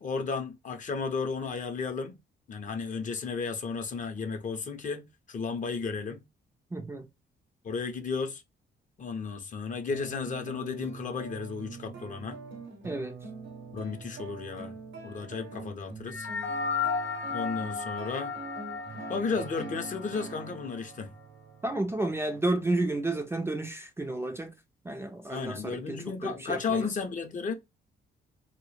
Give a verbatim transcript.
Oradan akşama doğru onu ayarlayalım. Yani hani öncesine veya sonrasına yemek olsun ki şu lambayı görelim. Hı hı. Oraya gidiyoruz. Ondan sonra gece sen zaten o dediğim klaba gideriz, o üç katlı olana. Evet. Bura müthiş olur ya. Orada acayip kafa dağıtırız. Ondan sonra bakacağız, dört güne sığdıracağız kanka bunlar işte. Tamam tamam, yani dördüncü günde zaten dönüş günü olacak. Hani ondan Aynen sonra dördüncü gün. çok da Ka- bir şey Kaç aldın yapmayız. sen biletleri?